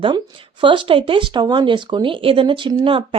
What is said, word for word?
first అయితే stove on చేసుకొని ఏదైనా చిన్న